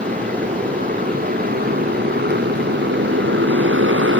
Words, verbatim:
(no speech)